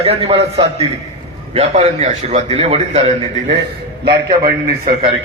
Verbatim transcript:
सगळ्यांनी मला साथ दिली, व्यापाऱ्यांनी आशीर्वाद दिले, वडीलधाऱ्यांनी दिले, लाडक्या बहिणींनी सहकार्य